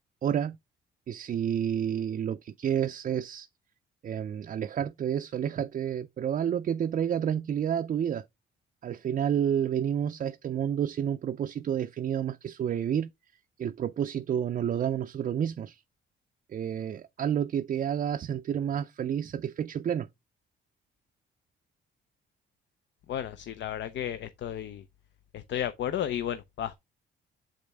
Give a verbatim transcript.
ora, y si lo que quieres es em, alejarte de eso, aléjate, pero haz lo que te traiga tranquilidad a tu vida. Al final venimos a este mundo sin un propósito definido más que sobrevivir, y el propósito nos lo damos nosotros mismos. Eh, haz lo que te haga sentir más feliz, satisfecho y pleno. Bueno, sí, la verdad que estoy, estoy de acuerdo y bueno, va.